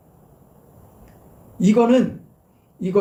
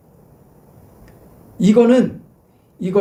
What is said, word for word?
이거는